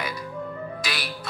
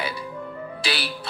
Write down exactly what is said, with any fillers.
They